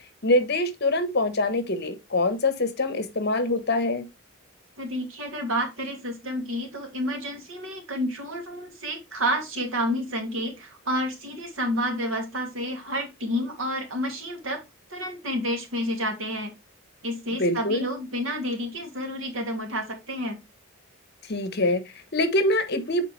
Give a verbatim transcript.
निर्देश तुरंत पहुंचाने के लिए कौन सा सिस्टम इस्तेमाल होता है? तो देखिए, अगर बात करें सिस्टम की, तो इमरजेंसी में कंट्रोल रूम से खास चेतावनी संकेत और सीधे संवाद व्यवस्था से हर टीम और मशीन तक तुरंत निर्देश भेजे जाते हैं। इससे सभी बिल्कुल। लोग बिना देरी के जरूरी कदम उठा सकते हैं। ठीक है, लेकिन ना इतनी